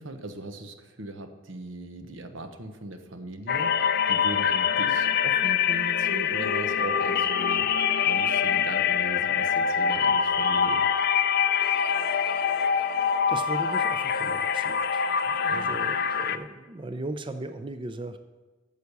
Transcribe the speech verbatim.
Also, hast du das Gefühl gehabt, die die Erwartungen von der Familie, die wurden an dich offen kommuniziert oder war das auch eher so man muss sich Gedanken lesen, was jetzt jeder eigentlich von mir will? Das wurde nicht offen kommuniziert. Also, äh, meine Jungs haben mir auch nie gesagt